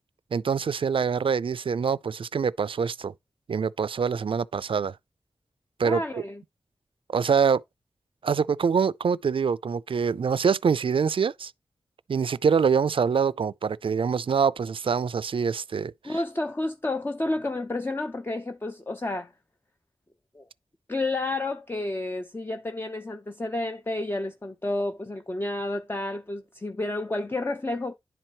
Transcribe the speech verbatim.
Entonces él agarra y dice, no, pues es que me pasó esto y me pasó la semana pasada. Pero, Órale. o sea, hace- ¿cómo, cómo- cómo te digo? Como que demasiadas coincidencias y ni siquiera lo habíamos hablado como para que digamos, no, pues estábamos así, este, Justo, justo, justo lo que me impresionó, porque dije, pues, o sea, claro que si ya tenían ese antecedente y ya les contó, pues, el cuñado, tal, pues, si vieron cualquier reflejo